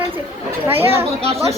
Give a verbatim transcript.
ভাইয়া